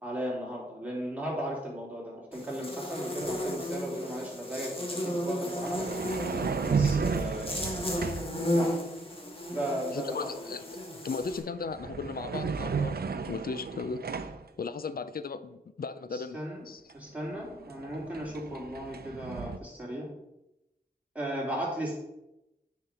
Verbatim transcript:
عليا النهارده، لان النهارده عرفت الموضوع ده، رحت مكلم حسن قلت له بعت له رساله قلت له معلش بضايقك في التليفون في وقت متاخر. بس آه، ده بس ده انت ما قلت- انت ما قلتليش الكلام ده، ما احنا كنا مع بعض النهارده، انت ما قلتليش الكلام ده ولا حصل بعد كده بقى- بعد ما اتقابلنا؟ استنى استنى، انا ممكن اشوف والله كده في السريع. آه بعت لي